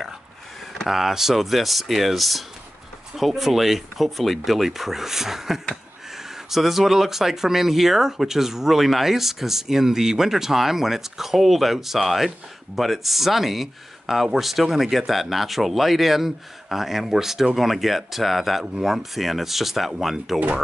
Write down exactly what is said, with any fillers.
Uh, so this is hopefully, hopefully Billy-proof. So this is what it looks like from in here, which is really nice because in the wintertime when it's cold outside, but it's sunny, uh, we're still going to get that natural light in uh, and we're still going to get uh, that warmth in. It's just that one door.